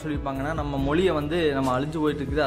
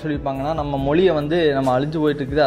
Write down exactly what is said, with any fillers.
சொல்லியிருப்பாங்கன்னா நம்ம மொழியை வந்து நம்ம அழிஞ்சு போயிட்டு இருக்குது.